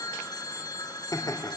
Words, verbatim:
(no speech)